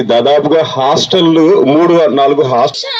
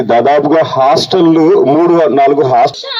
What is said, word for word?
దాదాపుగా హాస్టల్ మూడు నాలుగు హాస్టల్